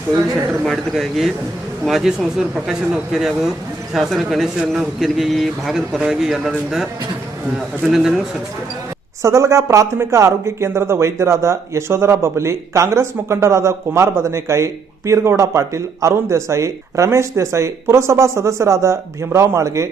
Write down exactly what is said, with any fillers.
Covid centre ಮಾಡಿದಕ್ಕಾಗಿ ಮಾಜಿ ಸಂಸದರು ಪ್ರಕಾಶನ ಹುಕ್ಕೇರಿ ಹಾಗೂ ಶಾಸಕ ಗಣೇಶನ ಹುಕ್ಕೇರಿಗೆ ಈ ಭಾಗದ ಪರವಾಗಿ ಎಲ್ಲರಿಂದ ಅಭಿನಂದನೆ ಸಲ್ಲಿಸುತ್ತೇವೆ. ಸದಲಗ ಪ್ರಾಥಮಿಕ ಆರೋಗ್ಯ ಕೇಂದ್ರದ ವೈದ್ಯರಾದ ಯಶೋಧರ ಬಬಲಿ, ಕಾಂಗ್ರೆಸ್ ಮುಖಂಡರಾದ ಕುಮಾರ್ ಬದನೆಕಾಯಿ, ಪೀರ್ಗೌಡ ಪಾಟೀಲ್, ಅರುಣ್ ದೇಸಾಯಿ, ರಮೇಶ್ ದೇಸಾಯಿ, ಪುರಸಭಾ ಸದಸ್ಯರಾದ ಭೀಮರಾವ್ ಮಾಳ್ಗೆ,